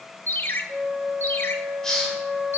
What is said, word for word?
(no speech)